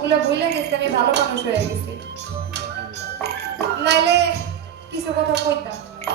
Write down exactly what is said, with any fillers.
ওগুলো ভুলে গেছি আমি ভালো মানুষ হয়ে গেছি, নাইলে কিছু কথা কইতাম।